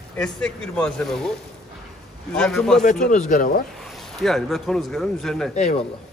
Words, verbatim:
Esnek bir malzeme bu. Üzerine altında bastığında, beton ızgara var. Yani beton ızgaranın üzerine. Eyvallah.